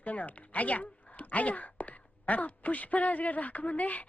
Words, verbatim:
ఆగా ఆగా పుష్పరాజు గారు రాకముందే